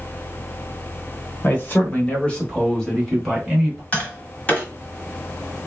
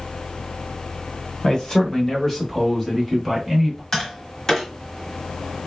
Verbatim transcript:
I certainly never supposed that he could by any